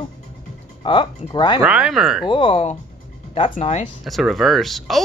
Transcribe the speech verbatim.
Oh, Grimer. Grimer. Cool. That's nice. That's a reverse. Oh.